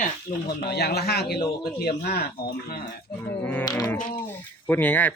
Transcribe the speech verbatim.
ลุงพลหน่อยอย่างละห้ากิโลกระเทียมห้าหอมห้าพูดง่ายๆ